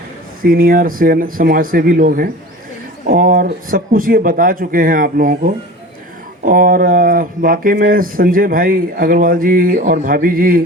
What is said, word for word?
Senior समाज सेवी लोग हैं और सब कुछ ये बता चुके हैं आप लोगों को। और वाकई में संजय भाई अग्रवाल जी और भाभी जी